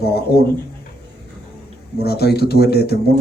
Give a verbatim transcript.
wa on murata itu twendete muno